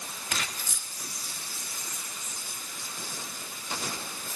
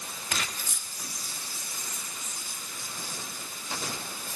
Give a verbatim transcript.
(no speech)